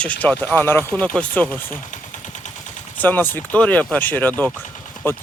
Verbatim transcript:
Чищати. А, на рахунок ось цього. Це в нас Вікторія, перший рядок. От